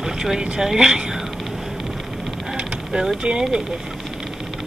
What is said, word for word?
Which way you tell you're gonna go? Village Unit Vegas.